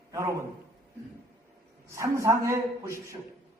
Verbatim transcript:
여러분 상상해 보십시오.